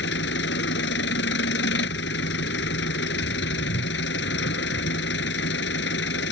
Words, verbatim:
(no speech)